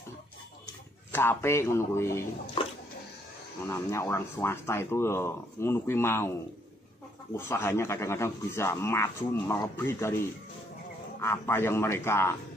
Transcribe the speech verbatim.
Capek ngono kuwi. Namanya orang swasta itu ya ngono kuwi mau. Usahanya kadang-kadang bisa maju melebihi dari apa yang mereka